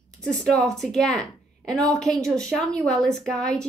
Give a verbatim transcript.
to start again. And Archangel Chamuel is guiding